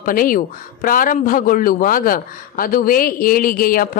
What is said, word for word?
ಸ್ಥಾಪನೆಯು ಪ್ರಾರಂಭಗೊಳ್ಳುವಾಗ ಅದುವೇ ಏಳಿಗೆಯ